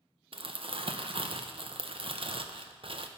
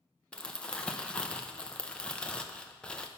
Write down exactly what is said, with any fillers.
(no speech)